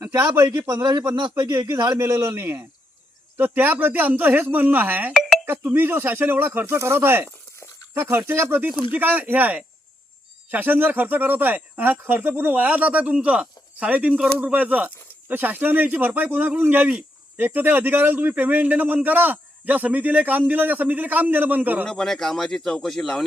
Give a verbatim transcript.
आणि त्यापैकी पंधराशे पन्नास पैकी एकही झाड मेलेलं नाही आहे. तर त्याप्रती आमचं हेच म्हणणं आहे का तुम्ही जो शासन एवढा खर्च करत आहे त्या खर्चाच्या प्रती तुमची काय हे आहे. शासन जर खर्च करत आहे आणि हा खर्च पूर्ण वाया जात आहे तुमचं साडेतीन करोड रुपयाचं, तर शासनाने याची भरपाई कोणाकडून घ्यावी. एक तर त्या अधिकाऱ्याला तुम्ही पेमेंट देणं बंद करा, ज्या समितीला काम दिलं त्या समितीला काम देणं बंद करा, पूर्णपणे कामाची चौकशी लावणे